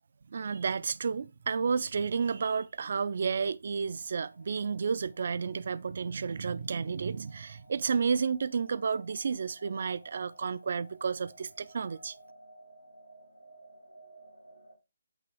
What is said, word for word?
Uh, that's true. I was reading about how A I is uh, being used to identify potential drug candidates. It's amazing to think about diseases we might uh, conquer because of this technology.